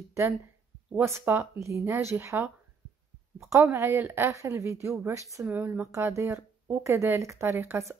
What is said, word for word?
جدا وصفه اللي ناجحه. بقاو معايا لاخر الفيديو باش تسمعوا المقادير وكذلك طريقه